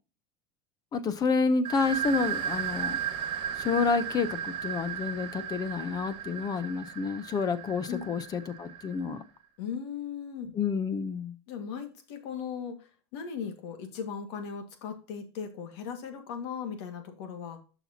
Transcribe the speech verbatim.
あとそれに対しての、あの、将来計画っていうのは全然立てれないなっていうのはありますね。将来こうしてこううん。してとかっていうのは。うーん。うーん。じゃあ毎月この、何にこう一番お金を使っていて、こう減らせるかなみたいなところは